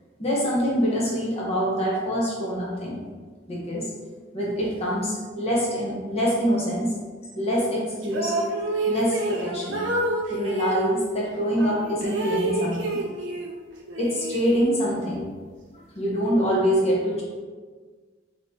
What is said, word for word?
There's something bittersweet about that first grown up thing because with it comes less, in, less innocence, less excuse, less protection. You realize that growing up isn't winning something, it's trading something you don't always get to